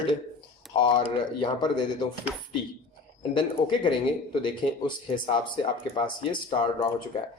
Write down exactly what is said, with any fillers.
और यहाँ पर दे देता हूँ फिफ्टी एंड देन ओके करेंगे तो देखें उस हिसाब से आपके पास ये स्टार ड्रा हो चुका है।